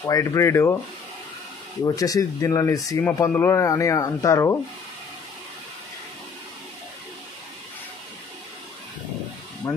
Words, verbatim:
White breed. ఇవి వచ్చేసి దీనిలోని సీమ పందులు అని అంటారు.